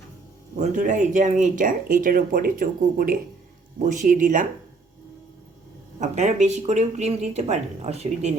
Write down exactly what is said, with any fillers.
বন্ধুরা এই যে আমি এটা এইটার উপরে চৌকো করে বসিয়ে দিলাম। আপনারা বেশি করেও ক্রিম দিতে পারেন, অসুবিধে নেই।